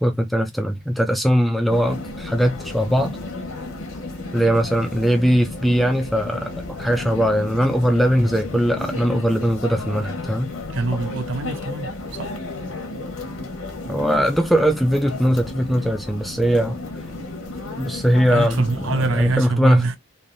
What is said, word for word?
كويكون تمام في تمانية. انت هتقسمهم اللي هو حاجات شبه بعض، اللي هي مثلا اللي هي بي في بي يعني، فحاجة شبه بعض يعني نون اوفرلابنج زي كل نون اوفرلابنج موجودة في المنهج. تمام. يعني هو بيبقوا تمانية في تمانية صح؟ هو الدكتور قال في الفيديو اتنين وتلاتين في اتنين وتلاتين، بس هي بس هي هي مكتوبة